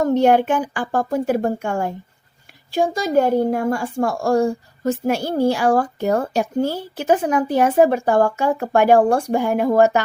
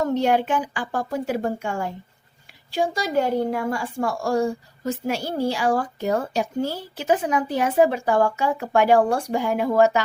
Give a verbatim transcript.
membiarkan apapun terbengkalai. Contoh dari nama Asmaul Husna ini Al-Wakil, yakni kita senantiasa bertawakal kepada Allah Subhanahu wa Ta'ala